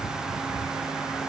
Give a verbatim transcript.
(no speech)